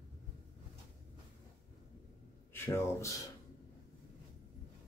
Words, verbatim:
shelves.